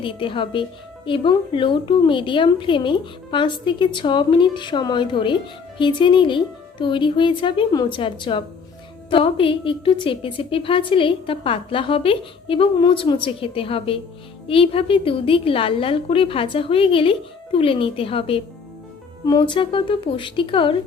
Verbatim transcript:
দিতে হবে এবং লো টু মিডিয়াম ফ্লেমে পাঁচ থেকে ছ মিনিট সময় ধরে ভেজে নিলেই তৈরি হয়ে যাবে মোচার চপ। তবে একটু চেপে চেপে ভাজলে তা পাতলা হবে এবং মুচমুচে খেতে হবে। এইভাবে দুদিক লাল লাল করে ভাজা হয়ে গেলে তুলে নিতে হবে। মোচা কত পুষ্টিকর